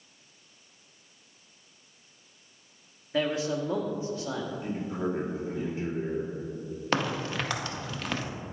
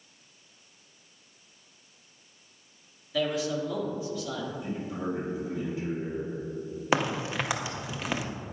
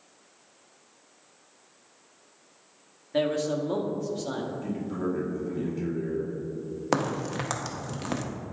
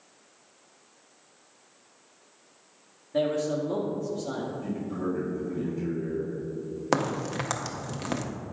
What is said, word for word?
There were some moments of silence. Did you target any injured area?